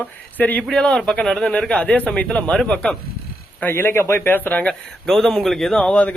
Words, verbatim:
சரி, இப்படியெல்லாம் ஒரு பக்கம் நடந்துன்னு இருக்கு. அதே சமயத்துல மறுபக்கம் இலக்கியா போய் பேசுறாங்க, கௌதம் உங்களுக்கு எதுவும் ஆகாது